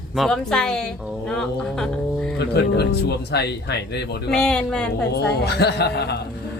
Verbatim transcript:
สวมใส่เนาะเพิ่นเพิ่นเพิ่นสวมใส่ให้ได้บ่ด้วยแม่นๆเพิ่นใส่ให้